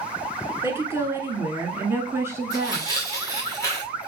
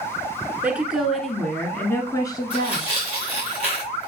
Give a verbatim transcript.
They could go anywhere and no questions asked.